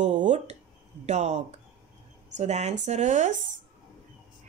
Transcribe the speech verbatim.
goat, dog. So the answer is